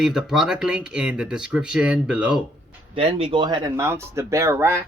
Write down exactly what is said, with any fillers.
Leave the product link in the description below. Then we go ahead and mount the bare rack